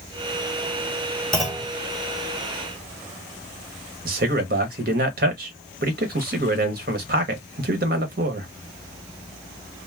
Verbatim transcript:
The cigarette box he did not touch, but he took some cigarette ends from his pocket and threw them on the floor.